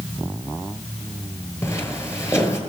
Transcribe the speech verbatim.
(no speech)